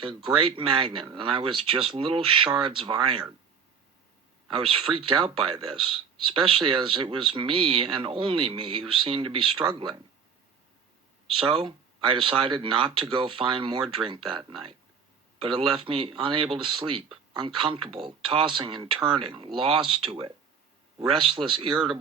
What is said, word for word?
a great magnet, and I was just little shards of iron. I was freaked out by this, especially as it was me and only me who seemed to be struggling. So I decided not to go find more drink that night, but it left me unable to sleep, uncomfortable, tossing and turning, lost to it, restless, irritable.